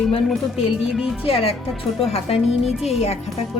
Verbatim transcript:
পরিমাণ মতো তেল দিয়ে দিয়েছি আর একটা ছোট হাতা নিয়ে নিয়েছি। এই এক হাতা করে